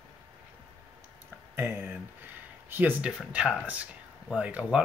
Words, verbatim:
and he has a different task. Like a lot